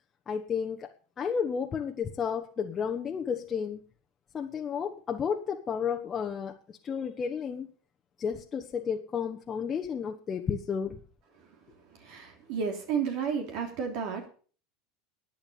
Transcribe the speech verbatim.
I think I would open with a soft, grounding question, something of, about the power of uh, storytelling, just to set a calm foundation of the episode. Yes, and right after that,